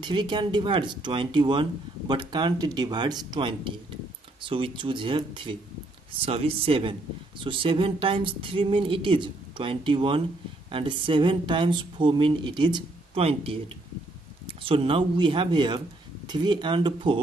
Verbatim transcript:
three can divide twenty-one but can't divide twenty-eight. So we choose here three. Sorry, seven. So seven times three mean it is twenty-one and seven times four mean it is twenty-eight. So now we have here three and four